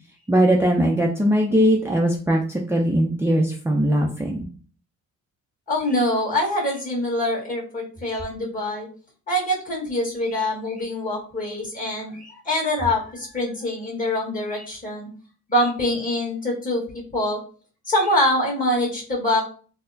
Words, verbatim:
By the time I got to my gate, I was practically in tears from laughing. Oh no, I had a similar airport fail in Dubai. I got confused with the moving walkways and ended up sprinting in the wrong direction, bumping into two people. Somehow I managed to back